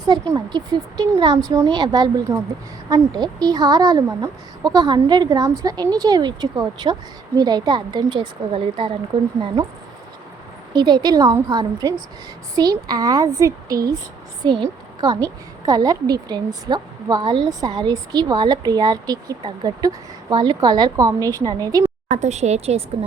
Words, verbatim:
సరికి మనకి ఫిఫ్టీన్ గ్రామ్స్లోనే అవైలబుల్గా ఉంది. అంటే ఈ హారాలు మనం ఒక హండ్రెడ్ గ్రామ్స్లో ఎన్ని చేయించుకోవచ్చో మీరైతే అర్థం చేసుకోగలుగుతారనుకుంటున్నాను. ఇదైతే లాంగ్ హారం friends, same as it is same, కానీ కలర్ డిఫరెన్స్లో వాళ్ళ శారీస్కి వాళ్ళ ప్రియారిటీకి తగ్గట్టు వాళ్ళు కలర్ కాంబినేషన్ అనేది నాతో షేర్ చేసుకున్నారు.